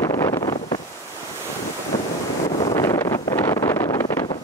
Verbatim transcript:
(no speech)